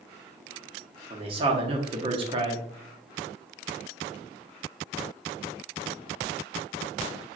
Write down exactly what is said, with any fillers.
When they saw the nook, the birds cried,